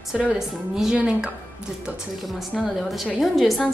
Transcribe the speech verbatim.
それをですねにじゅうねんかんずっと続けます。なので私がよんじゅうさん